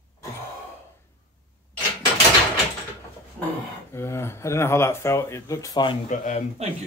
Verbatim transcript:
Uh, I don't know how that felt. It looked fine, but um, thank you.